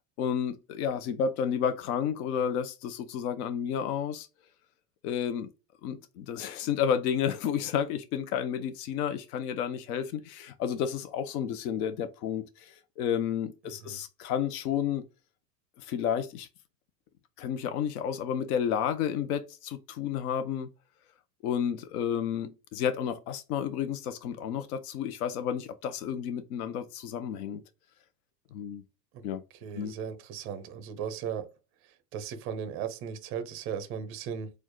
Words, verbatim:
Und ja, sie bleibt dann lieber krank oder lässt das sozusagen an mir aus. Ähm, und das sind aber Dinge, wo ich sage, ich bin kein Mediziner, ich kann ihr da nicht helfen. Also, das ist auch so ein bisschen der der Punkt. Ähm, es Mhm. es kann schon vielleicht, ich kenne mich ja auch nicht aus, aber mit der Lage im Bett zu tun haben. Und, ähm, sie hat auch noch Asthma übrigens, das kommt auch noch dazu. Ich weiß aber nicht, ob das irgendwie miteinander zusammenhängt. Ähm, ja. Okay, Mhm. sehr interessant. Also, du hast ja dass sie von den Ärzten nichts hält, ist ja erstmal ein bisschen